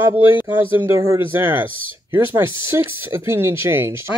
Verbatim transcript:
probably caused him to hurt his ass. Here's my sixth opinion change.